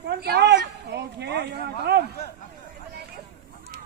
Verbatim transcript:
โอเคอย่าทำ